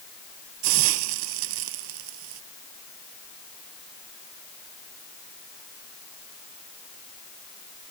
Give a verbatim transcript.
(no speech)